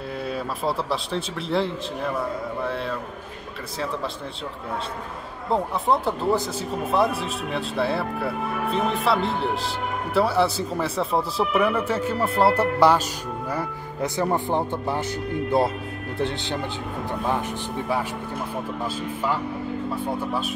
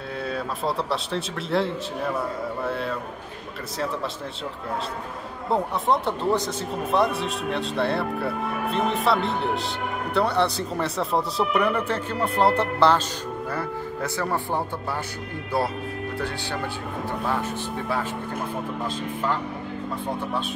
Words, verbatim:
É uma flauta bastante brilhante, né? ela, ela é, acrescenta bastante a orquestra. Bom, a flauta doce, assim como vários instrumentos da época, vinham em famílias. Então, assim como essa é a flauta soprano, eu tenho aqui uma flauta baixo, né? Essa é uma flauta baixo em dó. Muita gente chama de contrabaixo, subbaixo, porque tem uma flauta baixo em fá, uma flauta baixo